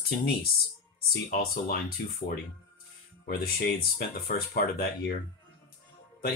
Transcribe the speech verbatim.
to Nice, see also line two forty, where the Shades spent the first part of that year.